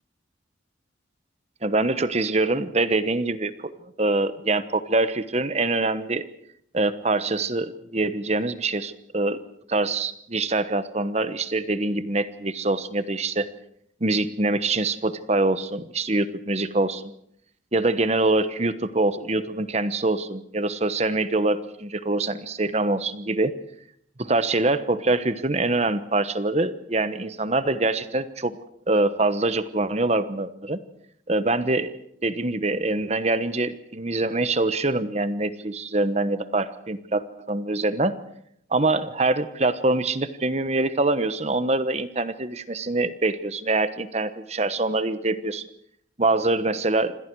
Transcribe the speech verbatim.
Ya ben de çok izliyorum ve dediğin gibi po- e, yani popüler kültürün en önemli e, parçası diyebileceğimiz bir şey. E, bu tarz dijital platformlar işte dediğin gibi Netflix olsun ya da işte müzik dinlemek için Spotify olsun, işte YouTube müzik olsun ya da genel olarak YouTube olsun, YouTube'un kendisi olsun ya da sosyal medya olarak düşünecek olursan Instagram olsun gibi bu tarz şeyler popüler kültürün en önemli parçaları. Yani insanlar da gerçekten çok e, fazlaca kullanıyorlar bunları. E, Ben de dediğim gibi elimden geldiğince film izlemeye çalışıyorum. Yani Netflix üzerinden ya da farklı film platformları üzerinden. Ama her platform içinde premium üyelik alamıyorsun. Onları da internete düşmesini bekliyorsun. Eğer ki internete düşerse onları izleyebiliyorsun. Bazıları mesela